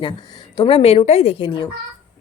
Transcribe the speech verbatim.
না, তোমরা মেনুটাই দেখে নিও।